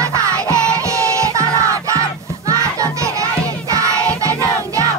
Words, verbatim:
สายเทพีตลอดกันมาจนติดในใจเป็นหนึ่งเดียว